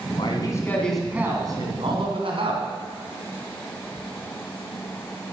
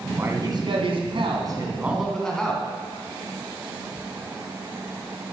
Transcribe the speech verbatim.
Why, he's got his pals hidden all over the house.